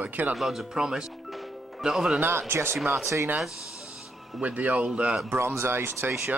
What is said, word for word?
The kid had loads of promise. Other than that, Jesse Martinez with the old uh, Bronze Age t-shirt.